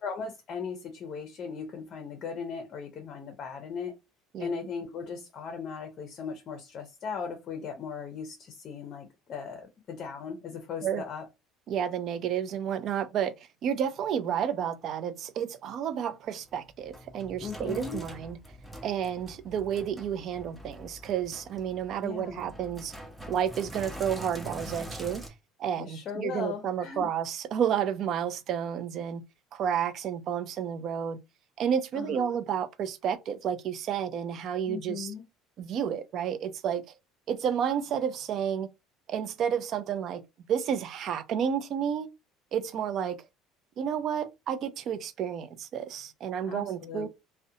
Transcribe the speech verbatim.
for almost any situation, you can find the good in it or you can find the bad in it. And I Yeah. think we're just automatically so much more stressed out if we get more used to seeing like the the down as opposed to Sure. the up. Yeah, the negatives and whatnot, but you're definitely right about that. It's it's all about perspective and your state of Mhm. mind and the way that you handle things. Because I mean, no matter what Yeah. happens, life is going to throw hardballs at you, It and sure you're going to will. come across a lot of milestones and cracks and bumps in the road. And it's really all Uh-huh. about perspective, like you said, and how you just Mhm. view it, right? It's like it's a mindset of saying, instead of something like, "This is happening to me," it's more like, "You know what? I get to experience this, and I'm going through Absolutely.